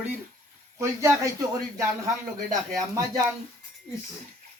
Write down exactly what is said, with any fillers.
কইজা খাইতো করি জান খান লগে ডাকে আম্মা জান